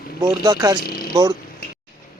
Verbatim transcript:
Borda karşı bor